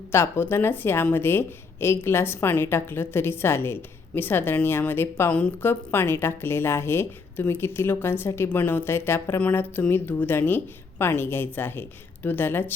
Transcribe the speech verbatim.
तापवतानाच यामध्ये एक ग्लास पाणी टाकलं तरी चालेल. मी साधारण यामध्ये पाऊण कप पाणी टाकलेलं आहे. तुम्ही किती लोकांसाठी बनवताय त्या प्रमाणात तुम्ही दूध आणि पाणी घ्यायचं आहे. दुधाला